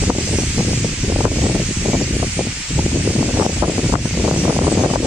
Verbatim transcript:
(no speech)